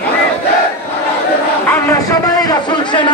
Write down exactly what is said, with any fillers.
আমরা সবাই রাসূল সেনা